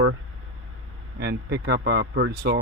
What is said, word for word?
and pick up a Purdy Salt